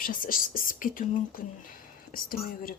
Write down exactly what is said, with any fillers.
Biraz ispketүү мүмкүн. Истемөө керек.